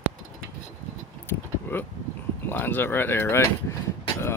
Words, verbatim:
Whoop, lines up right there, right?